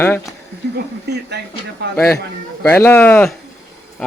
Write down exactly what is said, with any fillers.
ਹੈ ਪਹਿਲਾਂ